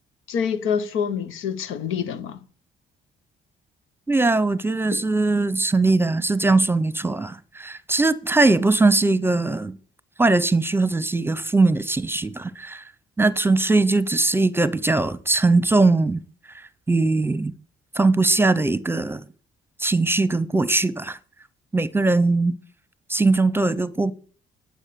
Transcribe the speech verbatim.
这一个说明是成立的吗？对啊，我觉得是成立的啊，是这样说没错啊。其实它也不算是一个坏的情绪，或者是一个负面的情绪吧。那纯粹就只是一个比较沉重与放不下的一个情绪跟过去吧。每个人心中都有一个过